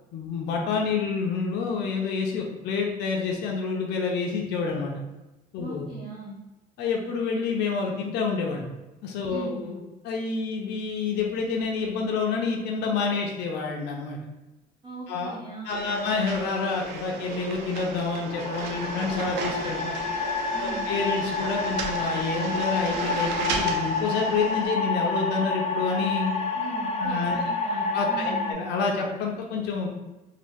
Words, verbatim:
బఠానీల్లో ఏదో ఏసి ప్లేట్ తయారు చేసి అందులో ఉల్లిపాయలవి వేసి ఇచ్చేవాడనమాట. So, okay. ఆ! ఆహ్, ఎప్పుడు వెళ్ళి మేము అవి తింటా ఉండేవాళ్ళం. సో, ఆహ్, ఇది ఇదెప్పుడైతే నేను ఇబ్బందిలో ఉన్నానో ఇది తినడం మానేసేవాడిననమాట. ఓకే. ఆహ్, అలా ఆహా! "రారా నాకేందేదో తినొద్దామా" అని చెప్పడం, వీళ్ళు ఫ్రెండ్స్ అలా తీసుకెళ్ళడం. వాళ్ళ పేరెంట్స్ కూడా కొంచెం "ఆ! ఏముందిలేరా అయిపోయింది, అయిపోయింది. ఇంకోసారి ప్రయత్నం చెయ్యి నిన్నెవరు వద్దన్నారు ఇప్పుడు" అని హ్మ్. ఆహ్, ప్రోత్సహించారు. ప్రోత్సహించారు. అలా చెప్పడంతో కొంచెం